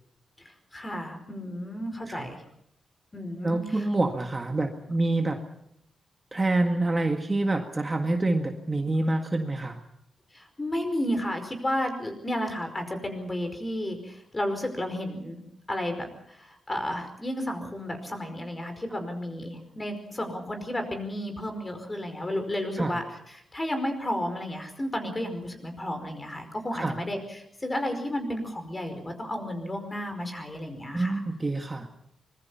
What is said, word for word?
ค่ะ อืม เข้าใจ ครับ อืม แล้วคุณหมวกล่ะคะ แบบมีแบบ แพลน อะไรที่แบบจะทำให้ตัวเองแบบมีหนี้มากขึ้นไหมคะ? ไม่มีค่ะ คิดว่า อ เนี่ยแหละค่ะ อาจจะเป็น เวย์ ที่เรารู้สึกเราเห็นอะไรแบบ เอ่อ ยิ่งสังคมแบบสมัยนี้ อะไรอย่างเงี้ยค่ะ ที่แบบมันมีในส่วนของคนที่แบบเป็นหนี้เพิ่มเยอะขึ้น อะไรอย่างเงี้ย เลย เลยรู้คสึก่ว่า ะ ถ้ายังไม่พร้อม อะไรอย่างเงี้ย ซึ่งตอนนี้ก็ยังรู้สึกไม่พร้อม อะไรอย่างเงี้ยค่ะ ก็คงอคาจ่จะไม่ะ ได้ซื้ออะไรที่มันเป็นของใหญ่ หรือว่าต้องเอาเงินล่วงหน้ามาใช้ อะไรอย่างเงี้ยค่ะ อืม ดีค่ะ